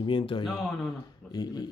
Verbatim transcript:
Y, no, no, no. Y,